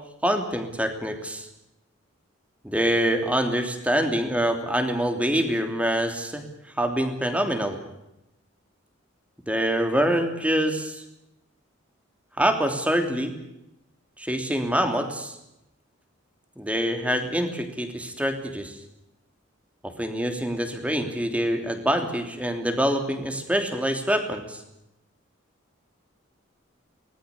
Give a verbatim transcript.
hunting techniques. Their understanding of animal behavior must have been phenomenal. They weren't just haphazardly chasing mammoths, they had intricate strategies, often using the terrain to their advantage and developing specialized weapons.